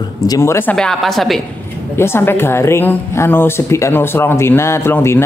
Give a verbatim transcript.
Jemurnya sampai apa sampai ya sampai garing anu sebi anu serong dina, telung dina.